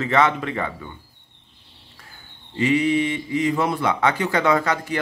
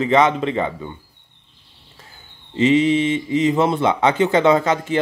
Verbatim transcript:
Obrigado, obrigado. E, e vamos lá. Aqui eu quero dar um recado que